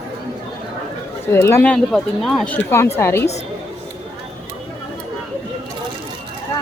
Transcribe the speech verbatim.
So எல்லாமே வந்து பார்த்திங்கன்னா ஷிஃபான் சாரீஸ்.